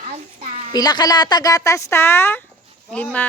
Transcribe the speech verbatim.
Pila ka lata gatas ta? Lima.